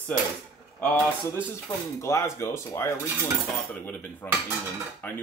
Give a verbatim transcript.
says. Uh, so this is from Glasgow, so I originally thought that it would have been from England. I knew